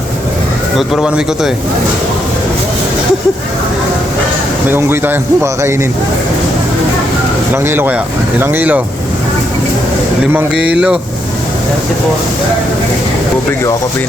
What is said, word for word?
Good for one week ko to eh. May unggoy tayong makakainin. Ilang kilo kaya? Ilang kilo? Limang kilo. Tubig o, aquapin.